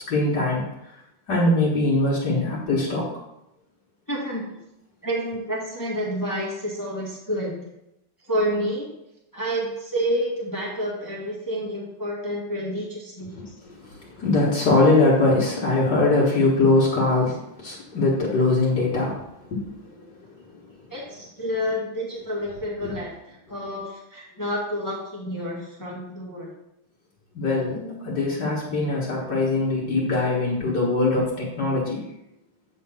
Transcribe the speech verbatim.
screen time and maybe invest in Apple stock. Investment advice is always good. For me, I'd say to back up everything important religiously. That's solid advice. I've heard a few close calls with losing data. It's the digital equivalent of not locking your front door. Well, this has been a surprisingly deep dive into the world of technology.